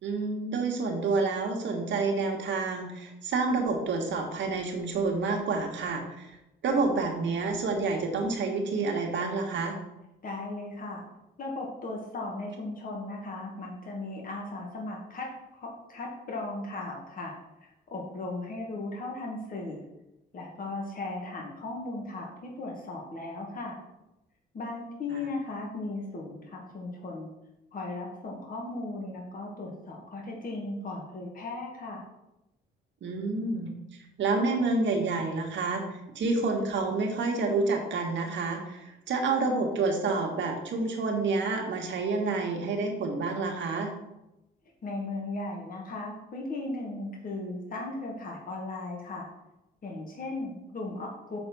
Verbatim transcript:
อืมโดยส่วนตัวแล้วสนใจแนวทางสร้างระบบตรวจสอบภายในชุมชนมากกว่าค่ะระบบแบบเนี้ยส่วนใหญ่จะต้องใช้วิธีอะไรบ้างล่ะคะได้เลยค่ะระบบตรวจสอบในชุมชนนะคะมักจะมีอาสาสมัครคัดคัดกรองข่าวค่ะอบรมให้รู้เท่าทันสื่อและก็แชร์ฐานข้อมูลข่าวที่ตรวจสอบแล้วค่ะบางที่อ่ะนะคะมีศูนย์ข่าวชุมชนคอยรับส่งข้อมูลแล้วก็ตรวจสอบข้อเท็จจริงก่อนเผยแพร่ค่ะ อืมแล้วในเมืองใหญ่ๆล่ะคะที่คนเขาไม่ค่อยจะรู้จักกันนะคะจะเอาระบบตรวจสอบแบบชุมชนเนี้ยมาใช้ยังไงให้ได้ผลบ้างล่ะคะในเมืองใหญ่นะคะวิธีหนึ่งคือสร้างเครือข่ายออนไลน์ค่ะอย่างเช่นกลุ่ม